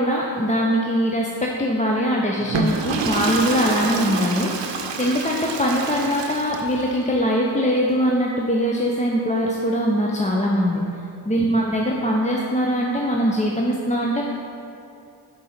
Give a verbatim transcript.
కూడా దానికి రెస్పెక్ట్ ఇవ్వాలి. ఆ డెసిషన్‌కి వాళ్ళు కూడా అలానే ఉండాలి. ఎందుకంటే పని తర్వాత వీళ్ళకి ఇంకా లైఫ్ లేదు అన్నట్టు బిహేవ్ చేసే ఎంప్లాయర్స్ కూడా ఉన్నారు చాలామంది. వీళ్ళు మన దగ్గర పని చేస్తున్నారు అంటే మనం జీతం ఇస్తున్నాం అంటే